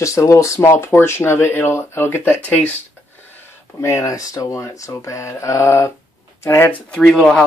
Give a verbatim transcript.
just a little small portion of it, it'll it'll get that taste. But man, I still want it so bad. Uh, and I had three little